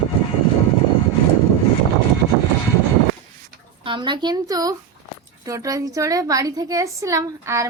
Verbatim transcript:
আমরা কিন্তু টোটো চড়ে বাড়ি থেকে এসেছিলাম আর